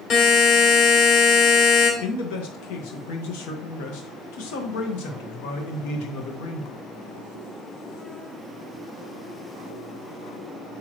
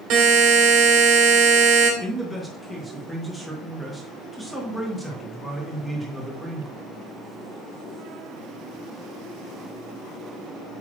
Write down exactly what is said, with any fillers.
In the best case, it brings a certain rest to some brain centers by engaging other brain